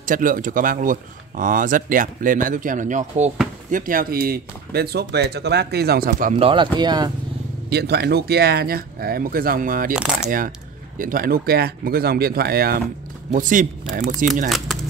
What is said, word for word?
chất lượng cho các bác luôn. Đó, rất đẹp. Lên mã giúp cho em là nho khô. Tiếp theo thì bên shop về cho các bác cái dòng sản phẩm đó là cái điện thoại Nokia nhá. Đấy, một cái dòng điện thoại điện thoại Nokia, một cái dòng điện thoại một sim. Đấy, một sim như này.